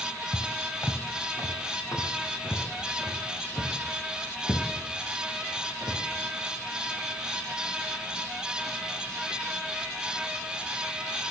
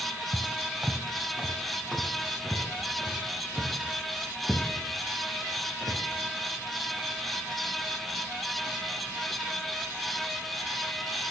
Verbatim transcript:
(no speech)